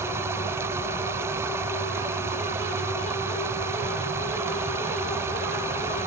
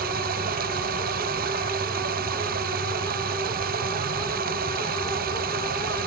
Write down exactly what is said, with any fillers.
(no speech)